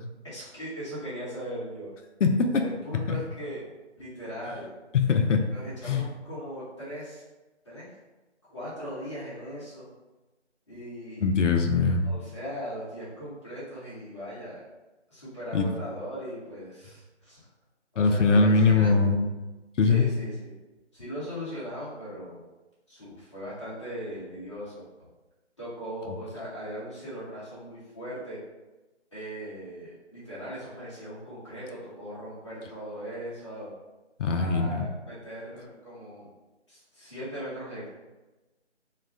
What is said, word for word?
Eso, que, eso quería saber yo. El punto es que, literal, nos echamos como tres, tres, cuatro días en eso. Y, Dios mío. o sea, los días completos y vaya, súper Y agotador y pues, o al sea, final fue chévere. mínimo... Sí, sí. Sí, sí, sí. Sí lo solucionamos, pero su- fue bastante lidioso. Tocó, o sea, había un cielorrazo muy fuerte. eh, literal, eso parecía un concreto, tocó romper todo eso, Ay, no. a meter como siete metros de